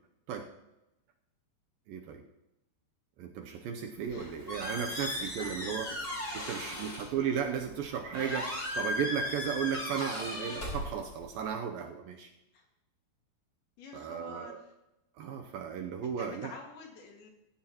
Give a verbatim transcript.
طيب. إيه طيب؟ أنت مش هتمسك فيّا والّا إيه؟ يعني أنا في نفسي كده اللي هو أنت مش مش هتقول لي لأ لازم تشرب حاجة، طب أجيب لك كذا أقول لك فأنا أقوم قايل لك طب خلاص، خلاص أنا هاخد قهوة ماشي. يا ف خبر! آه، فاللي أنت هو لأ. متعوّد ال